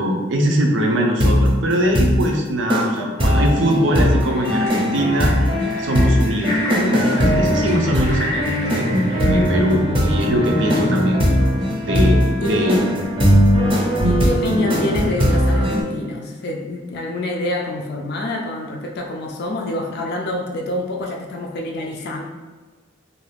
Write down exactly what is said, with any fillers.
Ese es el problema de nosotros. Pero de ahí, pues nada, o sea, cuando hay fútbol, así como en Argentina, somos unidos. Eso sí, más o menos en, en Perú. Y es lo que pienso también de, de... ¿Qué opinión tienen de los argentinos? ¿Alguna idea conformada con respecto a cómo somos? Digo, hablando de todo un poco, ya que estamos generalizando.